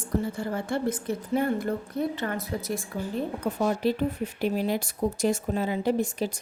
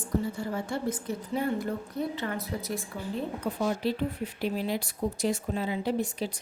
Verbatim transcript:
తీసుకున్న తర్వాత బిస్కెట్స్ని అందులోకి ట్రాన్స్ఫర్ చేసుకోండి. ఒక forty to fifty minutes cook చేసుకున్నారంటే బిస్కెట్స్